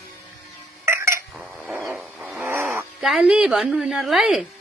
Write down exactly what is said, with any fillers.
काली भन्नु यिनीहरूलाई